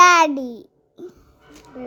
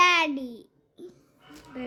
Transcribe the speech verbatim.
Daddy.